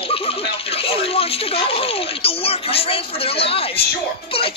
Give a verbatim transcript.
He wants to go home. The workers ran for their lives. Sure. But I